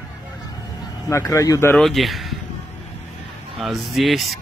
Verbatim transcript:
на краю дороги. А здесь